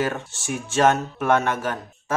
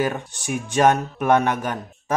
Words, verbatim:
si John Flanagan.